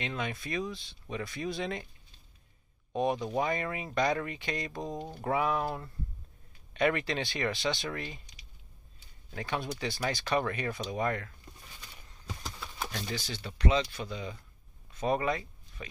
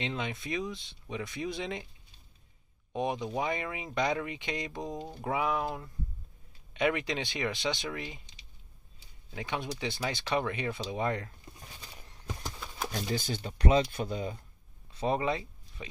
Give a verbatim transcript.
inline fuse with a fuse in it. All the wiring, battery cable, ground, everything is here, accessory. And it comes with this nice cover here for the wire. And this is the plug for the fog light.